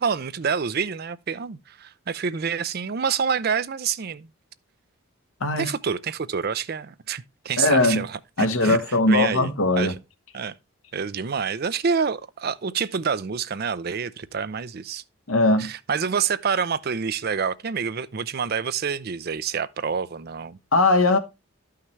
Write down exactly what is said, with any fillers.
falando muito dela, os vídeos, né? Eu fui, ah. Aí fui ver assim, umas são legais, mas assim, tem Ai, futuro, tem futuro. Eu acho que é. Quem sabe é, ela a geração vem nova aí. adora. É, é demais. Acho que é a- o tipo das músicas, né? A letra e tal, é mais isso. É. Mas eu vou separar uma playlist legal aqui, amigo. Eu vou te mandar e você diz aí se é aprova ou não. Ah, é.